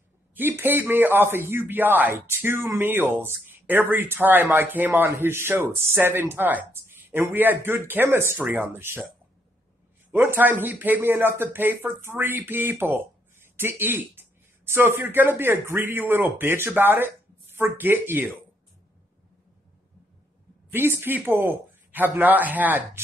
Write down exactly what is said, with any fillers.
He paid me off of U B I two meals every time I came on his show, seven times. And we had good chemistry on the show. One time he paid me enough to pay for three people to eat. So if you're going to be a greedy little bitch about it, forget you. These people have not had